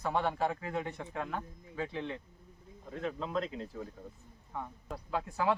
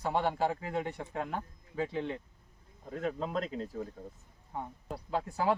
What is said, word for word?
समाधानकारक रिझल्ट शेतकऱ्यांना भेटलेले आहेत. रिझल्ट नंबर एक याची खरंच. हां, बाकी समाधान